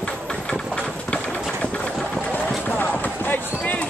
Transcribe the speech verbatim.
Ej, śpij!